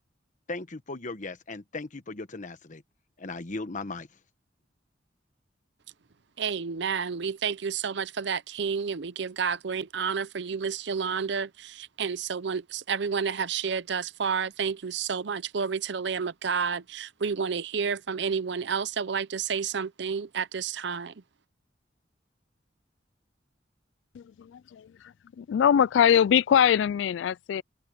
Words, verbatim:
Thank you for your yes, and thank you for your tenacity. And I yield my mic. Amen. We thank you so much for that, King, and we give God glory and honor for you, Miss Yolanda, and so when everyone that have shared thus far. Thank you so much. Glory to the Lamb of God. We want to hear from anyone else that would like to say something at this time. No, Makayo, be quiet a minute. I said.